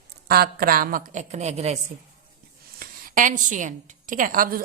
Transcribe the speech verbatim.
आक्रामक, aggressive. Ancient, ठीक है। अब